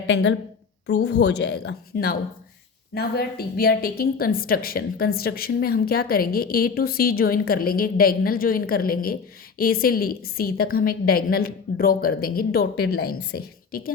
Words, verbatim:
Rectangle prove हो जाएगा। Now now we are we are taking construction. Construction में हम क्या करेंगे, ए टू सी ज्वाइन कर लेंगे, एक डायगोनल ज्वाइन कर लेंगे। ए से सी तक हम एक डायगोनल ड्रॉ कर देंगे डॉटेड लाइन से, ठीक है।